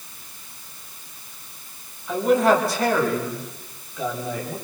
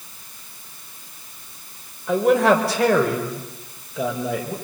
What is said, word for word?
I would have tarried that night.